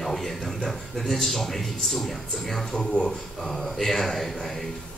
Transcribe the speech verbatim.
谣言等等，那这种媒体素养怎么样透过呃 A I 来来